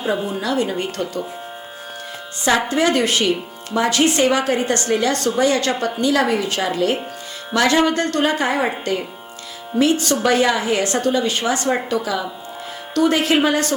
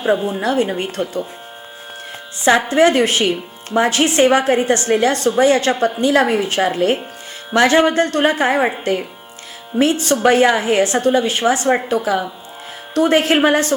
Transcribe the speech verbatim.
प्रभूंना विनवित होतो. सातव्या दिवशी माझी सेवा करीत असलेल्या सुब्बय्याच्या पत्नीला मी विचारले, माझ्याबद्दल तुला काय वाटते? मीच सुब्बय्या आहे असा तुला विश्वास वाटतो का? तू देखील मला